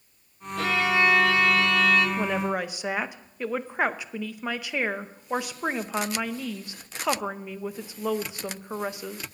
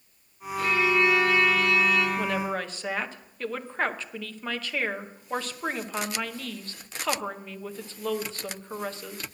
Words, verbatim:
Whenever I sat, it would crouch beneath my chair or spring upon my knees, covering me with its loathsome caresses.